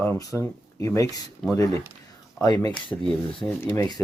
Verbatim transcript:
Armstrong I MAX modeli. I MAX de diyebilirsiniz. I MAX de